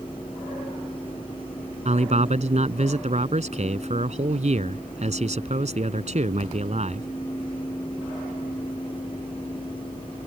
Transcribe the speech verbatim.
Ali Baba did not visit the robber's cave for a whole year, as he supposed the other two might be alive.